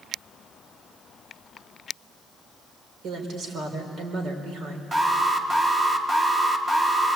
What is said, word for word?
He left his father and mother behind.